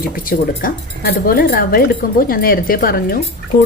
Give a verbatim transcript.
യോജിപ്പിച്ച് കൊടുക്കാം. അതുപോലെ റവ എടുക്കുമ്പോൾ ഞാൻ നേരത്തെ പറഞ്ഞു